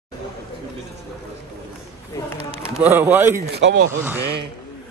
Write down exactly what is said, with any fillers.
Bro, why you come on, man?